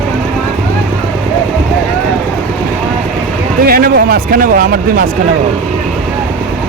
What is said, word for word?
তুমি এনে বহ, মাঝখানে বহ, আমার দুই মাঝখানে বহ।